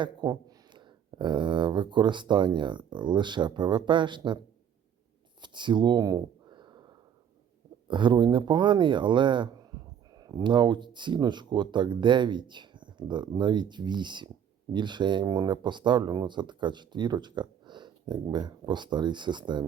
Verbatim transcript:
використання лише пе ве пешне. В цілому герой непоганий, але на оціночку так дев'ять, навіть вісім. Більше я йому не поставлю, ну це така четвірочка, якби по старій системі.